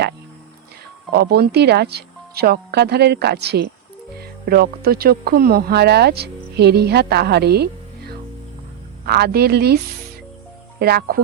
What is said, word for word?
অনেকটাই। অবন্তীরাজ চক্কাধারের কাছে রক্তচক্ষু মহারাজ হেরিহা তাহারে আদেলিস রাখু